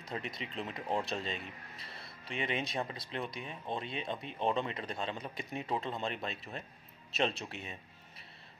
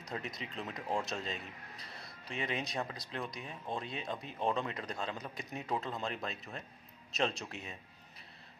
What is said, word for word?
तैंतीस किलोमीटर और चल जाएगी। तो ये रेंज यहाँ पर डिस्प्ले होती है और ये अभी ऑडोमीटर दिखा रहा है, मतलब कितनी टोटल हमारी बाइक जो है चल चुकी है।